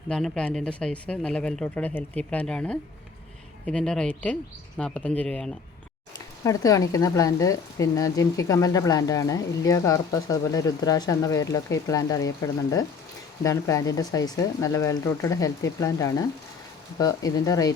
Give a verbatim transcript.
ഇതാണ് പ്ലാന്റിൻ്റെ സൈസ്. നല്ല വെൽ റൂട്ടഡ് ഹെൽത്തി പ്ലാന്റ് ആണ്. ഇതിൻ്റെ റേറ്റ് നാൽപ്പത്തഞ്ച് രൂപയാണ്. അടുത്ത് കാണിക്കുന്ന പ്ലാന്റ് പിന്നെ ജിൻഫി കമലിൻ്റെ പ്ലാന്റ് ആണ്. ഇല്ലിയോ കാർപ്പസ് അതുപോലെ രുദ്രാക്ഷ എന്ന പേരിലൊക്കെ ഈ പ്ലാന്റ് അറിയപ്പെടുന്നുണ്ട്. ഇതാണ് പ്ലാന്റിൻ്റെ സൈസ്. നല്ല വെൽ റൂട്ടഡ് ഹെൽത്തി പ്ലാന്റ് ആണ്. അപ്പോൾ ഇതിൻ്റെ റേറ്റ്